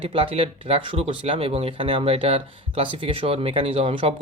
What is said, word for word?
একটি প্লাটিলেট রাখ শুরু করছিলাম এবং এখানে আমরা এটার ক্লাসিফিকেশন মেকানিজম আমি সব